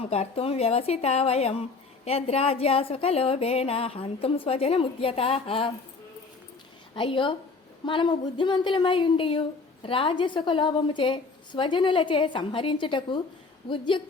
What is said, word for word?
कर्तुं व्यवसिता वयं यद्राज्या सुखलोभेन हन्तुं स्वजनमुद्यताः. అయ్యో, మనము బుద్ధిమంతులమై ఉండియు రాజ్య సుఖలోభముచే స్వజనులచే సంహరించుటకు ఉద్యుక్త